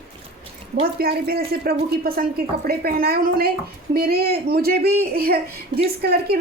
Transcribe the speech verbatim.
बहुत प्यारे प्यारे से प्रभु की पसंद के कपड़े पहनाए उन्होंने। मेरे मुझे भी जिस कलर की